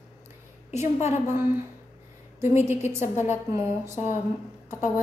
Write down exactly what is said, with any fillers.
Is yung para bang dumidikit sa balat mo, sa katawan